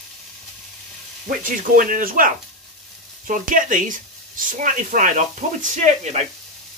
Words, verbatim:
which is going in as well. So I'll get these slightly fried off. Probably take me about